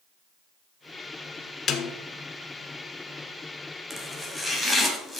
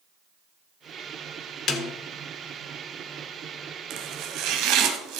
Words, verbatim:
(no speech)